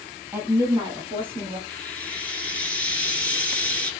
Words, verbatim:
at midnight or four smooth.